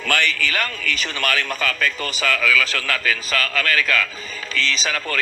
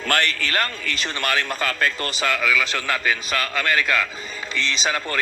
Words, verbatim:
May ilang issue na maaaring makaapekto sa relasyon natin sa Amerika. Isa na po